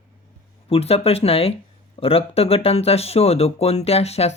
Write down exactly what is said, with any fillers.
पुढचा प्रश्न आहे, रक्तगटांचा शोध कोणत्या शास्त्र